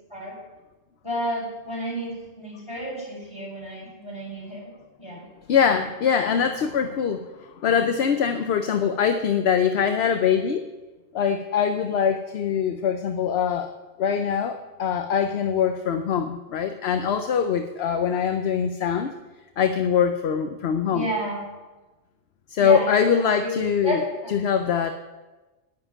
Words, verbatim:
part. But when I need need her, she's here when I when I need her. Yeah. Yeah, yeah, and that's super cool. But at the same time, for example, I think that if I had a baby, like I would like to, for example, uh, right now uh, I can work from home, right? And also with uh, when I am doing sound, I can work from from home. Yeah. So Yeah, I would that's like true. to That's to have that.